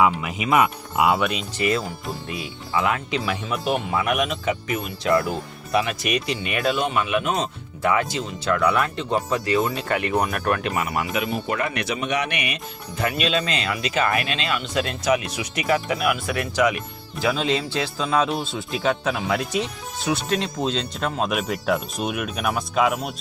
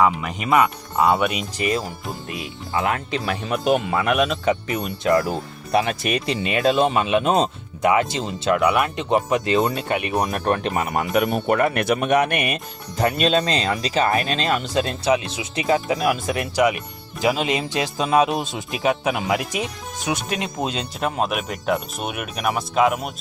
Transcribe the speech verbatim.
ఆ మహిమ ఆవరించే ఉంటుంది. అలాంటి మహిమతో మనలను కప్పి ఉంచాడు, తన చేతి నీడలో మనలను దాచి ఉంచాడు. అలాంటి గొప్ప దేవుణ్ణి కలిగి ఉన్నటువంటి మనమందరము కూడా నిజంగానే ధన్యులమే. అందుకే ఆయననే అనుసరించాలి, సృష్టికర్తనే అనుసరించాలి. జనులు ఏం చేస్తున్నారు? సృష్టికర్తను మరిచి సృష్టిని పూజించడం మొదలుపెట్టారు. సూర్యుడికి నమస్కారము,